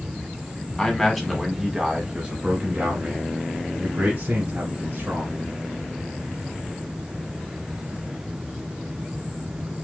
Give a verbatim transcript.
I imagine that when he died, he was a broken down man. The great saints haven't been strong.